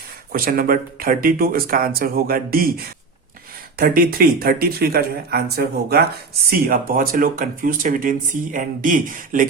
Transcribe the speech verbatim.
Question number thirty two, इसका answer होगा D. Thirty three, thirty three का जो है आंसर होगा सी। अब बहुत से लोग कंफ्यूज है बिटवीन सी एंड डी, लेकिन